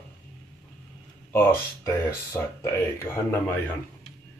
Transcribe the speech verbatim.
asteessa, että eiköhän nämä ihan